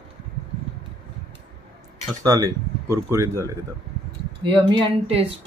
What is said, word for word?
मस्त आले, कुरकुरीत झाले एकदम, यमी आणि टेस्टी.